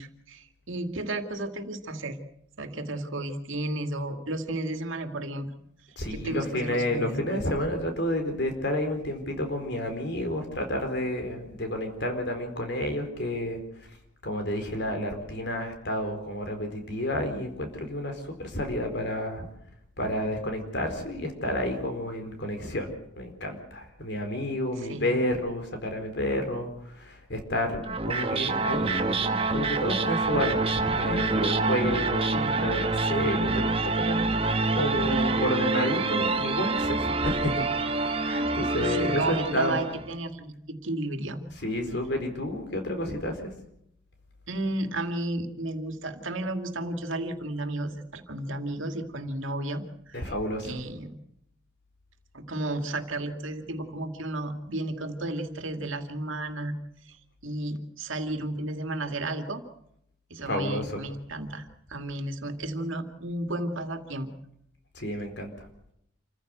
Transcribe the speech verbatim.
¿Y qué otra cosa te gusta hacer? O sea, ¿qué otros hobbies tienes? O los fines de semana, por ejemplo. ¿Qué Sí, te los gusta hacer los fines, los fines de fines de semana? semana trato de, de estar ahí un tiempito con mis amigos, tratar de, de conectarme también con ellos, que como te dije, la, la rutina ha estado como repetitiva y encuentro que es una súper salida para, para desconectarse y estar ahí como en conexión. Me encanta. Mi amigo, mi Sí. perro, sacar a mi perro, estar como juntos, juntos en su balance, viendo el juego, estar en la serie, me gusta tener como ordenadito, igual es eso. Sí, Entonces, eso no, es y todo hay que la... tener equilibrio. Sí, súper. ¿Y tú qué otra cosita haces? Mm, a mí me gusta, también me gusta mucho salir con mis amigos, estar con mis amigos y con mi novio. Es fabuloso. eh, Como sacarle todo ese tiempo, como que uno viene con todo el estrés de la semana y salir un fin de semana a hacer algo, eso me, Fabuloso. me encanta. También es un, es uno- un buen pasatiempo. Sí, me encanta.